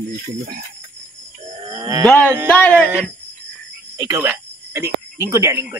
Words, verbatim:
Dah, dah. Ikaw ba? Lingkod yan, lingkod.